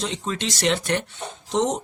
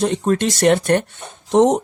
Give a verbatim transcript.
जो equity share थे तो